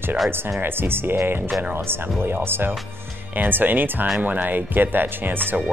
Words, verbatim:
at Art Center, at C C A, and General Assembly also. And so anytime when I get that chance to work